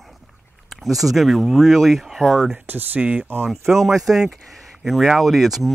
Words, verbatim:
This is going to be really hard to see on film, I think. In reality, it's